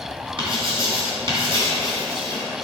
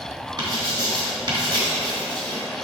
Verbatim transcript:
(no speech)